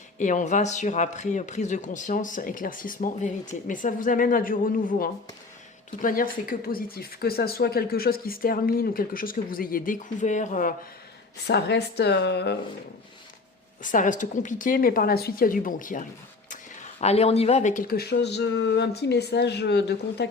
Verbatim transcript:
Et on va sur, après, prise de conscience, éclaircissement, vérité. Mais ça vous amène à du renouveau, hein. De toute manière, c'est que positif. Que ça soit quelque chose qui se termine ou quelque chose que vous ayez découvert, euh, ça reste, euh, ça reste compliqué, mais par la suite, il y a du bon qui arrive. Allez, on y va avec quelque chose, euh, un petit message de contact